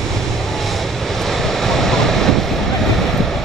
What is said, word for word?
(no speech)